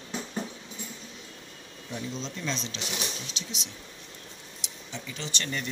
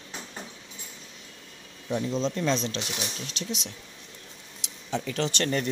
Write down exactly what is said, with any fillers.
রানী গোলাপি ম্যাজেন্টা যেটা আর কি, ঠিক আছে। আর এটা হচ্ছে নেভি